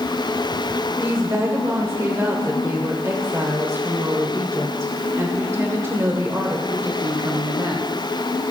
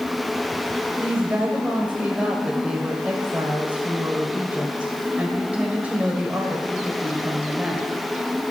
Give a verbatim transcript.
These vagabonds gave out that they were exiles from lower Egypt, and pretended to know the art of picking from the net.